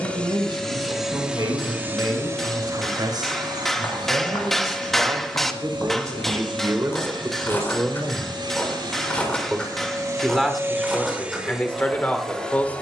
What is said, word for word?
The last piece was, and they started off with both